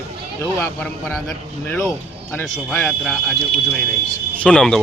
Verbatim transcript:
એવું આ પરંપરાગત મેળો અને શોભાયાત્રા આજે ઉજવાઈ રહી છે. શું નામ તમારું?